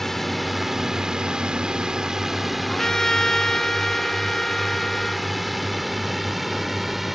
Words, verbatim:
(no speech)